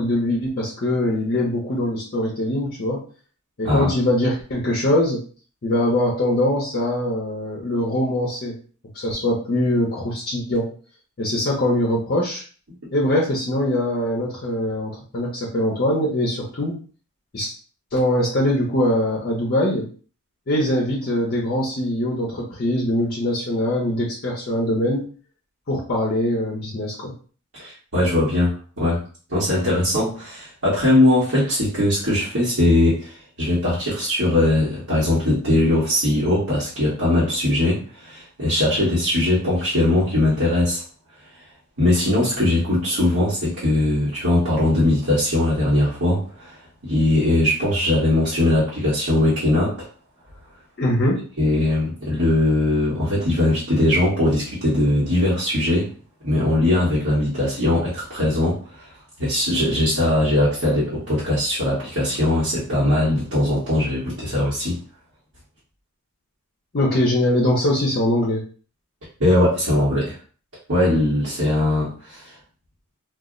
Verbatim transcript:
de lui parce qu'il est beaucoup dans le storytelling, tu vois. Et quand il Ah, va dire quelque chose, il va avoir tendance à euh, le romancer pour que ça soit plus euh, croustillant. Et c'est ça qu'on lui reproche. Et bref, et sinon, il y a un autre euh, entrepreneur qui s'appelle Antoine. Et surtout, ils sont installés du coup à, à Dubaï. Et ils invitent euh, des grands C E O d'entreprises, de multinationales ou d'experts sur un domaine pour parler euh, business, quoi. ouais, je vois bien. Ouais. Non, c'est intéressant. Après, moi, en fait, c'est que ce que je fais, c'est, je vais partir sur, euh, par exemple, le Daily of C E O parce qu'il y a pas mal de sujets et chercher des sujets ponctuellement qui m'intéressent. Mais sinon, ce que j'écoute souvent, c'est que, tu vois, en parlant de méditation la dernière fois, et, et je pense que j'avais mentionné l'application Waking Up. Mhm. Et le, en fait, il va inviter des gens pour discuter de divers sujets, mais en lien avec la méditation, être présent. Et j'ai j'ai ça, j'ai accès à des au podcasts sur l'application, et c'est pas mal. De temps en temps, je vais écouter ça aussi. Ok, génial. Et donc ça aussi, c'est en anglais. Et ouais, c'est en anglais. Ouais, l- c'est un,